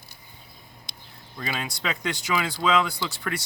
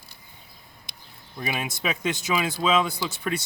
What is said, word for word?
We're going to inspect this joint as well. This looks pretty